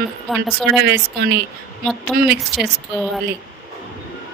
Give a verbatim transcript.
వంట సోడా వేసుకొని మొత్తం మిక్స్ చేసుకోవాలి.